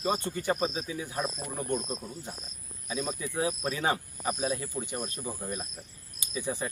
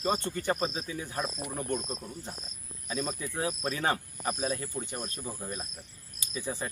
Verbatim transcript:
किंवा चुकीच्या पद्धतीने झाड पूर्ण बोडकं करून जातात आणि मग त्याचा परिणाम आपल्याला हे पुढच्या वर्षी भोगावे लागतात. त्याच्यासाठी